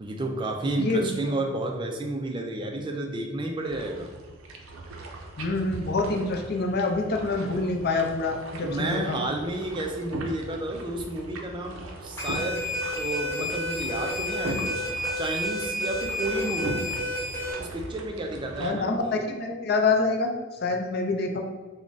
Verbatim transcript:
ये तो काफी ये इंटरेस्टिंग और बहुत वैसी मूवी लग रही है यार, इसे तो देखना ही पड़ जाएगा। हम्म बहुत इंटरेस्टिंग है, मैं अभी तक मैं भूल नहीं पाया पूरा जब से मैं देखा। हाल में एक ऐसी मूवी देखा था, तो उस मूवी का नाम शायद तो, मतलब मुझे याद तो नहीं आ रहा कुछ, चाइनीज या फिर कोई मूवी थी। उस पिक्चर में क्या दिखाता हाँ है नाम कि बताइए, मेरे को याद आ जाएगा, शायद मैं भी देखा हूँ।